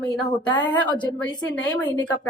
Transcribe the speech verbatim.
महीना होता है और जनवरी से नए महीने का